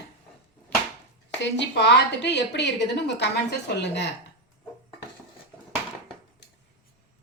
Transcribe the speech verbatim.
செஞ்சு பார்த்துட்டு எப்படி இருக்குதுன்னு உங்கள் கமெண்ட்ஸை சொல்லுங்கள்.